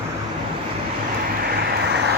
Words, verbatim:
(no speech)